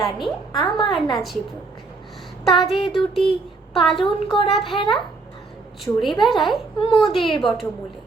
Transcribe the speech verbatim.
জানে আমার নাচে বুক, তাদের দুটি পালন করা ভেড়া চড়ে বেড়ায় মোদের বটমূলে।